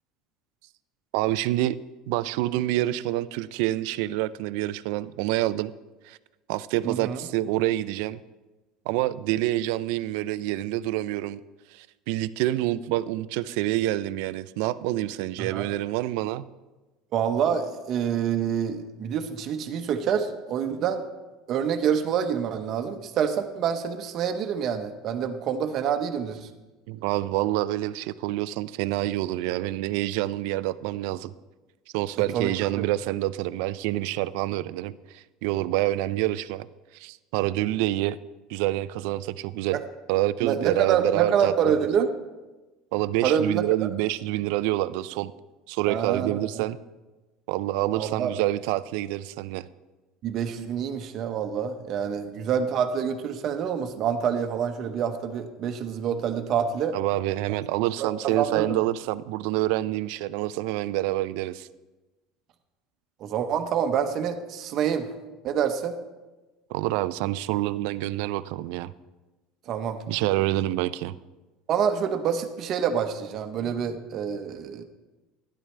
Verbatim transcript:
Abi şimdi başvurduğum bir yarışmadan, Türkiye'nin şehirleri hakkında bir yarışmadan onay aldım. Haftaya Hı hı. pazartesi oraya gideceğim. Ama deli heyecanlıyım, böyle yerimde duramıyorum. Bildiklerimi de unutmak, unutacak seviyeye geldim yani. Ne yapmalıyım sence ya? Bir Aha. önerin var mı bana? Valla eee, biliyorsun çivi çiviyi söker. O yüzden örnek yarışmalara girmen lazım. İstersen ben seni bir sınayabilirim yani. Ben de bu konuda fena değilimdir. Abi vallahi öyle bir şey yapabiliyorsan fena iyi olur ya. Benim de heyecanımı bir yerde atmam lazım. Şu olsun, E, belki tabii heyecanımı biraz tabii. sende atarım. Belki yeni bir şarkı falan öğrenirim. İyi olur. Bayağı önemli yarışma. Para ödülü de iyi. Güzel, yani kazanırsak çok güzel paralar Ne, yapıyoruz. ne Beraber, kadar ne beraber kadar para tatiller. ödülü? Valla Para beş yüz ödülü bin ne kadar? lira, beş yüz bin lira diyorlardı. Son soruya kadar gidebilirsen. Ha, Vallahi alırsam valla güzel bir tatile gideriz seninle. bir beş yüz bin iyiymiş ya valla. Yani güzel bir tatile götürürsen neden olmasın? Antalya'ya falan şöyle bir hafta bir beş yıldızlı bir otelde tatile. Abi, abi hemen alırsam, senin sayende Kazandırırız. alırsam, buradan öğrendiğim bir şeyler alırsam hemen beraber gideriz. O zaman tamam ben seni sınayayım. Ne dersin? Olur abi, sen bir sorularından gönder bakalım ya. Bir Tamam. şeyler öğrenirim belki. Bana şöyle basit bir şeyle başlayacağım. Böyle bir